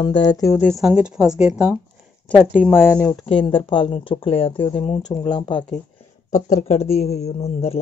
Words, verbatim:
ਹੁੰਦਾ है तो ਉਹਦੇ ਸੰਗ 'ਚ ਫਸ ਗਏ ਤਾਂ ਝੱਟ ਹੀ ਮਾਇਆ ਨੇ ਉੱਠ ਕੇ ਇੰਦਰਪਾਲ ਨੂੰ ਚੁੱਕ ਲਿਆ ਤੇ ਉਹਦੇ ਮੂੰਹ 'ਚ ਉਂਗਲਾਂ ਪਾ ਕੇ ਪੱਤਰ ਕੱਢਦੀ ਹੋਈ ਉਹਨੂੰ ਅੰਦਰ